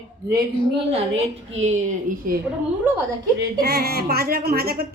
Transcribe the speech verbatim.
red নিন না red কি ইসে ওটা মুলো ভাজা কি হ্যাঁ হ্যাঁ পাঁচ রকম ভাজা করতে